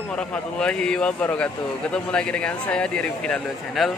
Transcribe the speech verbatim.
Warahmatullahi wabarakatuh. Ketemu lagi dengan saya di Rivina Channel.